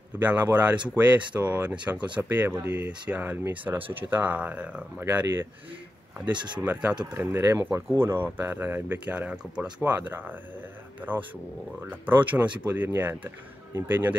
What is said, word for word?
Dobbiamo lavorare su questo, ne siamo consapevoli, sia il mister che la società. Eh, magari adesso sul mercato prenderemo qualcuno per invecchiare anche un po' la squadra, eh, però sull'approccio non si può dire niente. L'impegno